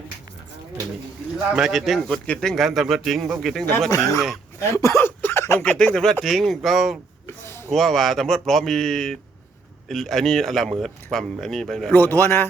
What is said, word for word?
มาคิดถึงกดคิดถึงการตำรวจจริงผมคิดถึงตำรวจจริงไงผมคิดถึงตำรวจจริงก็กลัวว่าตำรวจปลอมมีอันนี้อะไรเหมือนปั๊มอันนี้ไปเลยโหลดตัวนะ